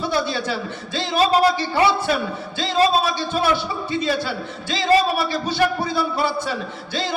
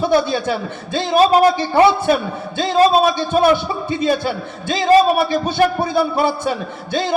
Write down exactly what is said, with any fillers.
দিয়েছেন, যেই রব আমাকে খাওয়াচ্ছেন, যেই রব আমাকে চলার শক্তি দিয়েছেন, যেই রব আমাকে পোশাক পরিধান করাচ্ছেন, যেই